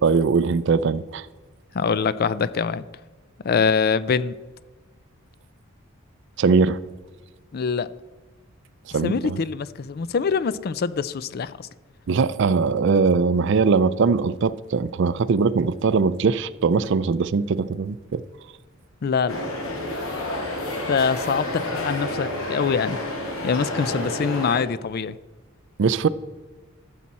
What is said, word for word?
طيب قول هنتا تاني. هقول لك واحدة كمان. آه بنت. سميرة. لا. سميرة ايه سميرة. اللي ماسكة؟ سميرة ماسكة مسدس وسلاح أصلا. لا آه ما هي لما بتعمل التات بت... انت ما خدتش بالك من الالتات لما بتلف بتبقى ماسكه المسدسين كده كده كده. لا لا. انت صعبت الحق عن نفسك أوي يعني. هي ماسكة مسدسين عادي طبيعي. مصفر.